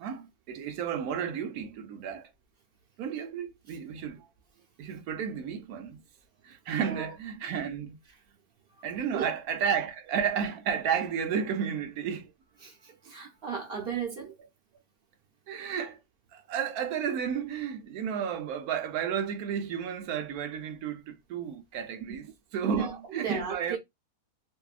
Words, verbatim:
Huh? It, it's our moral duty to do that. Don't you agree? We, we should we should protect the weak ones, and and and you know at, attack attack the other community. Uh, other isn't. O- Other as in, you know, bi- biologically humans are divided into two, two categories. So No, there if are I am three.